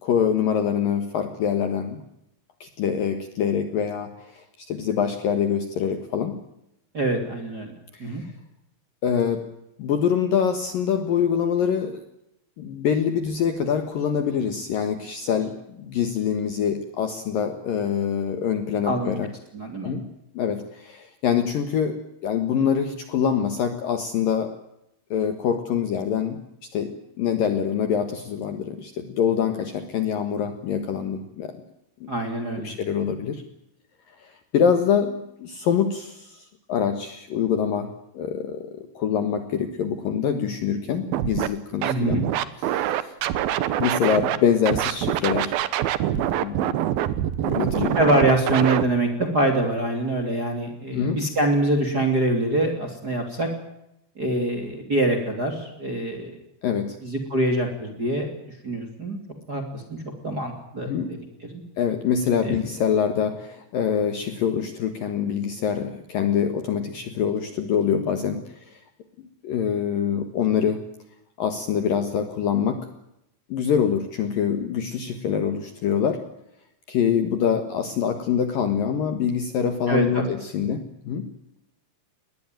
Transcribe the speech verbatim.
ko numaralarını farklı yerlerden kitle eee, kitleyerek veya, işte, bizi başka yerde göstererek falan. Evet, aynen öyle. Hı hı. Eee, bu durumda aslında bu uygulamaları belli bir düzeye kadar kullanabiliriz. Yani kişisel gizliliğimizi aslında, eee, ön plana Algılamak koyarak. açısından değil Hı hı. mi? Evet. Yani çünkü, yani, bunları hiç kullanmasak aslında, eee, korktuğumuz yerden, işte, ne derler ona, bir atasözü vardır, işte, "Doludan kaçarken yağmura yakalandın." Yani, Aynen gibi öyle. şeyler olabilir. Biraz da somut araç, uygulama, eee, kullanmak gerekiyor bu konuda düşünürken gizlilik Hı konusunda. hı. Mesela benzersiz şifreler. Şifre Yönetilebilir. varyasyonları denemekte fayda var. Aynen öyle. Yani, Hı eee, hı. biz kendimize düşen görevleri aslında yapsak, eee, bir yere kadar, eee, Evet. bizi koruyacaktır diye düşünüyorsun. Çok da haklısın, çok da Hı mantıklı hı. dediklerin. Evet, mesela Eee bilgisayarlarda, eee, şifre oluştururken bilgisayar kendi otomatik şifre oluşturduğu oluyor bazen. Eee, onları aslında biraz daha kullanmak güzel olur. Çünkü güçlü şifreler oluşturuyorlar ki bu da aslında aklında kalmıyor ama bilgisayara falan Evet, not haklısın. ettiğinde Hı hı.